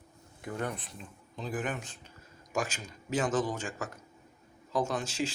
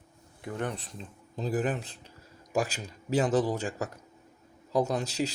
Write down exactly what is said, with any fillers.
Görüyor musun bunu? Bunu görüyor musun? Bak şimdi bir anda dolacak bak. Allah'ın işi işte.